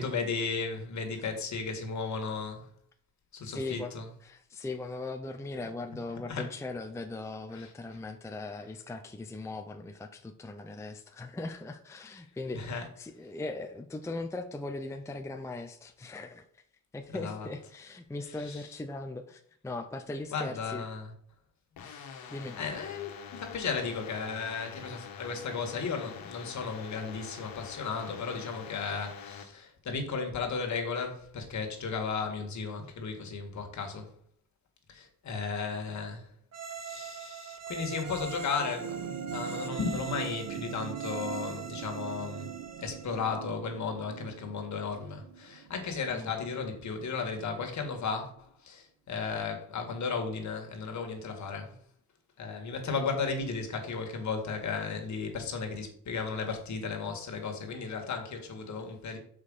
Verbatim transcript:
Tu vedi, vedi i pezzi che si muovono sul Sì, qua- soffitto? sì, quando vado a dormire guardo, guardo il cielo e vedo letteralmente le- gli scacchi che si muovono, mi faccio tutto nella mia testa. Quindi sì, eh, tutto in un tratto voglio diventare gran maestro. E quindi Esatto. mi sto esercitando. No, a parte gli scherzi, Guarda, dimmi. eh, eh, mi fa piacere, dico, che ti piace fare questa cosa. Io no- non sono un grandissimo appassionato, però diciamo che da piccolo ho imparato le regole perché ci giocava mio zio, anche lui così un po' a caso. Eh, quindi sì, un po' so giocare, ma non, non ho mai più di tanto, diciamo, esplorato quel mondo, anche perché è un mondo enorme. Anche se in realtà ti dirò di più, ti dirò la verità, qualche anno fa, eh, ah, quando ero a Udine e non avevo niente da fare, eh, mi mettevo a guardare i video di scacchi qualche volta che- di persone che ti spiegavano le partite, le mosse, le cose, quindi in realtà anche io ci ho avuto un periodo